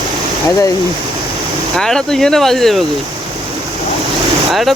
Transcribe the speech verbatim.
আচ্ছা আরেকটা তো ইয়ে বাজি যাবে ওকে আরেকটা